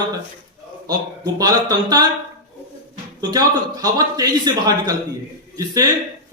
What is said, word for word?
और गुब्बारा तनता है तो क्या होता है, हवा तेजी से बाहर निकलती है, जिससे